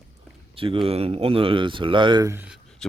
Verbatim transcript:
지금 오늘 설날